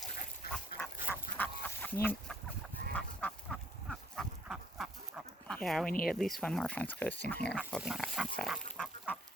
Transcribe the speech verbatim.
You... Yeah, we need at least one more fence post in here holding that fence up.